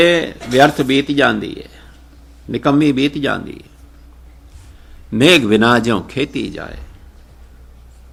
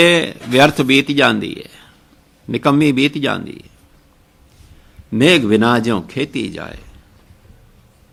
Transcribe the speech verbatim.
ਇਹ ਵਿਅਰਥ ਬੀਤ ਜਾਂਦੀ ਹੈ, ਨਿਕੰਮੀ ਬੀਤ ਜਾਂਦੀ ਹੈ। ਮੇਘ ਬਿਨਾ ਜਿਉਂ ਖੇਤੀ ਜਾਏ।